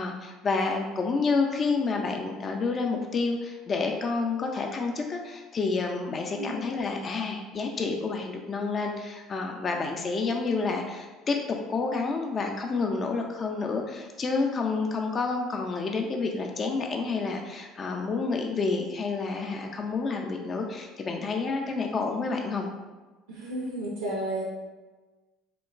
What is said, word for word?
Và cũng như khi mà bạn, ờ, đưa ra mục tiêu để con có thể thăng chức á, thì, ờm, bạn sẽ cảm thấy là, à, giá trị của bạn được nâng lên, ờ, và bạn sẽ, giống như là, tiếp tục cố gắng và không ngừng nỗ lực hơn nữa, chứ không không có còn nghĩ đến cái việc là chán nản hay là, ờ, muốn nghỉ việc hay là hả không muốn làm việc nữa. Thì bạn thấy á, cái này có ổn với bạn hông? Trời!